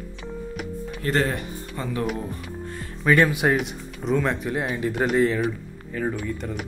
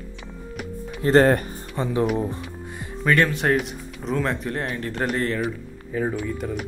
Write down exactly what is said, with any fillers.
ಇದೆ ಒಂದು medium size room actually. And ಇದರಲ್ಲಿ ಎರಡು ಎರಡು ಈ ಥರದ್ದು